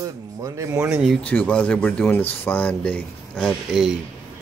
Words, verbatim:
Good Monday morning, YouTube. How's everybody doing this fine day? I have a